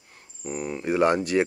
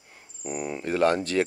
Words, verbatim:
இதில் அஞ்சு